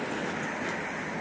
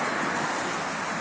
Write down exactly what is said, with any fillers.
(no speech)